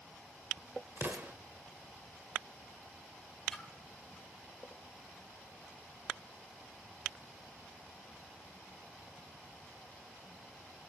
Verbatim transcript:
(no speech)